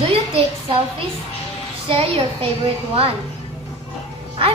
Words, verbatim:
Do you take selfies? Share your favorite one.